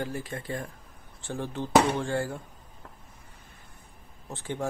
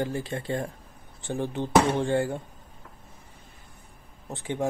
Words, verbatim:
पहले क्या क्या है, चलो दूध तो हो जाएगा, उसके बाद